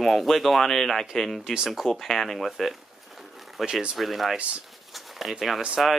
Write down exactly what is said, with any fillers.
won't wiggle on it, and I can do some cool panning with it, which is really nice. Anything on the side?